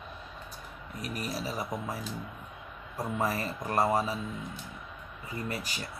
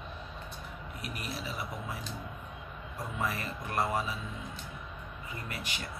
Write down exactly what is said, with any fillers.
Ini adalah pemain permain perlawanan rematch ya.